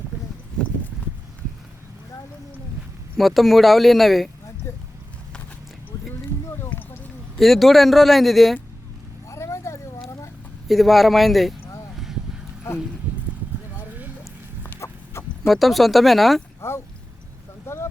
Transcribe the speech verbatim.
మొత్తం మూడు ఆవులు ఉన్నవి. ఇది దూడ ఎన్ని రోజులు అయింది? ఇది ఇది వారం అయింది. మొత్తం సొంతమేనా?